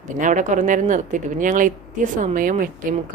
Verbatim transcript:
പിന്നെ അവിടെ കുറേ നേരം നിർത്തിയിട്ട് പിന്നെ ഞങ്ങൾ എത്തിയ സമയം എട്ടേ മുക്കാൽ